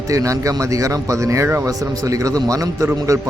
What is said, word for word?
நான்காம் அதிகாரம் பதினேழாம் வசனம் சொல்கிறது, மனம் திரும்புங்கள்